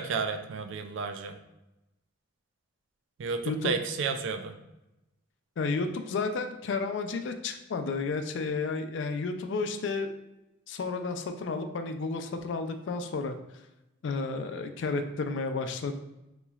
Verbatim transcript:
kâr etmiyordu yıllarca. YouTube, YouTube da eksi yazıyordu. Ya YouTube zaten kar amacıyla çıkmadı. Gerçi yani, yani YouTube'u işte sonradan satın alıp hani Google satın aldıktan sonra e, kar ettirmeye başladı.